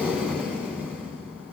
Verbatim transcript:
(no speech)